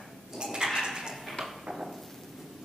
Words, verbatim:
(no speech)